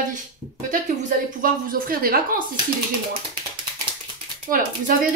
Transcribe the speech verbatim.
Peut-être que vous allez pouvoir vous offrir des vacances ici les Gémeaux. Voilà, vous avez